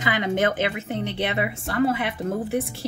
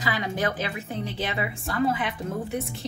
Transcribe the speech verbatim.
kind of melt everything together. So I'm gonna have to move this